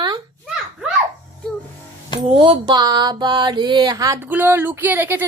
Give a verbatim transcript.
ও বাবা রে, হাতগুলো লুকিয়ে রেখেছে।